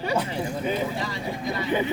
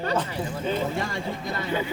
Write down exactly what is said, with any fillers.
ให้แล้วมันย่าชุดก็ได้